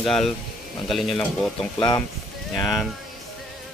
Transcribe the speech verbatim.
Tanggalin nyo lang po itong clamp. Yan.